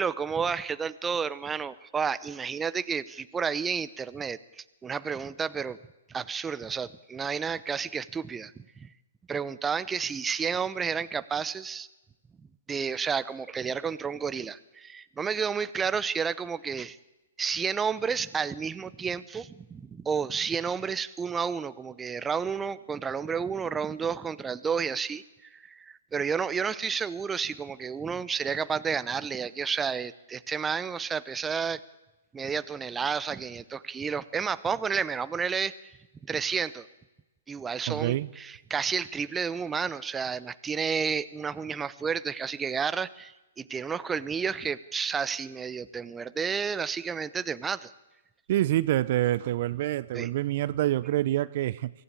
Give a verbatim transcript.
Pero, ¿cómo vas? ¿Qué tal todo, hermano? Ah, imagínate que vi por ahí en internet una pregunta, pero absurda, o sea, una vaina casi que estúpida. Preguntaban que si cien hombres eran capaces de, o sea, como pelear contra un gorila. No me quedó muy claro si era como que cien hombres al mismo tiempo o cien hombres uno a uno, como que round uno contra el hombre uno, round dos contra el dos y así. Pero yo no, yo no estoy seguro si como que uno sería capaz de ganarle, ya que, o sea, e- este man, o sea, pesa media tonelada, o sea, quinientos kilos. Es más, vamos a ponerle menos, vamos a ponerle trescientos. Igual Ok. son casi el triple de un humano, o sea, además tiene unas uñas más fuertes, casi que garras, y tiene unos colmillos que, o sea, si medio te muerde, básicamente te mata. Sí, sí, te, te, te vuelve, te vuelve mierda. Yo creería que